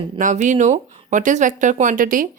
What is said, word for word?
Now we know what is vector quantity.